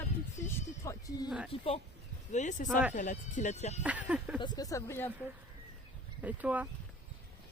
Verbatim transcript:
La petite fiche qui, qui, ouais. qui pend. Vous voyez, c'est ça ouais. qui l'attire. Parce que ça brille un peu. Et toi?